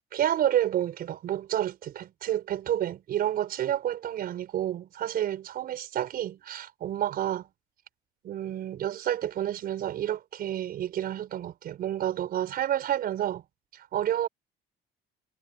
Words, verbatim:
피아노를 뭐 이렇게 막 모차르트, 베트 베토벤 이런 거 치려고 했던 게 아니고 사실 처음에 시작이 엄마가 음 여섯 살 때 보내시면서 이렇게 얘기를 하셨던 것 같아요. 뭔가 "너가 삶을 살면서 어려운"